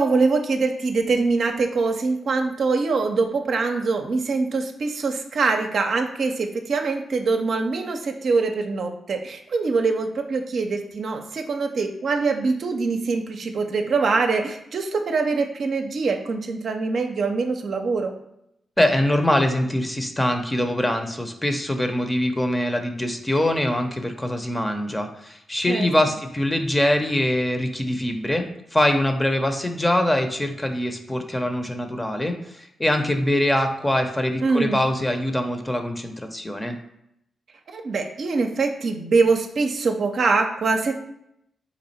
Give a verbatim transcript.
Volevo chiederti determinate cose, in quanto io dopo pranzo mi sento spesso scarica, anche se effettivamente dormo almeno sette ore per notte. Quindi volevo proprio chiederti, no, secondo te quali abitudini semplici potrei provare giusto per avere più energia e concentrarmi meglio almeno sul lavoro? Beh, è normale sentirsi stanchi dopo pranzo, spesso per motivi come la digestione o anche per cosa si mangia. Scegli Eh sì. pasti più leggeri e ricchi di fibre, fai una breve passeggiata e cerca di esporti alla luce naturale e anche bere acqua e fare piccole Mm. pause aiuta molto la concentrazione. Eh beh, io in effetti bevo spesso poca acqua, se